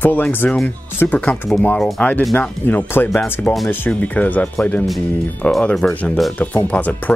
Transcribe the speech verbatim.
Full-length zoom, super comfortable model. I did not, you know, play basketball in this shoe because I played in the other version, the, the Foamposite Pro.